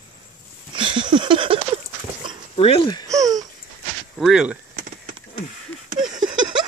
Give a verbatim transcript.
Really? Really?